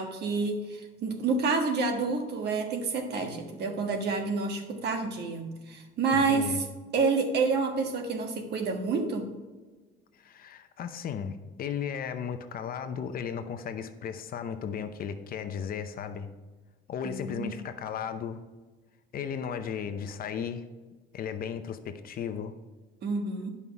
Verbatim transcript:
que, no caso de adulto, é, tem que ser T E D, entendeu? Quando é diagnóstico tardio. Mas Entendi. ele, ele é uma pessoa que não se cuida muito? Assim, ele é muito calado, ele não consegue expressar muito bem o que ele quer dizer, sabe? Ou ele simplesmente fica calado. Ele não é de, de sair, ele é bem introspectivo. Uhum.